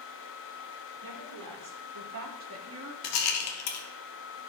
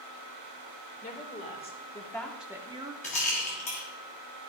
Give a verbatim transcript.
Nevertheless, the fact that you're